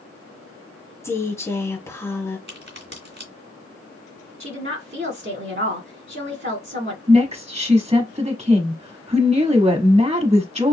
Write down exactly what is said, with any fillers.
D J Apollo. She did not feel stately at all. She only felt somewhat... Next, she sent for the king, who nearly went mad with joy.